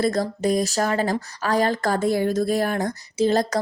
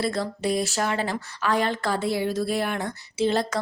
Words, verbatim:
മൃഗം ദേശാടനം. അയാൾ കഥയെഴുതുകയാണ്. തിളക്കം